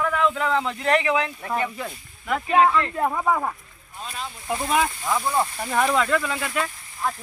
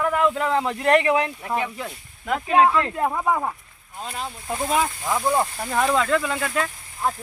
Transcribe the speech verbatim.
આવો પેલા મજૂરી આવી કે ભાઈ નક્કી આવજો ને નક્કી નક્કી બેઠા પાછા આવો ના ભગુભા હા બોલો તમે હારું વાડ્યો પેલા કરતે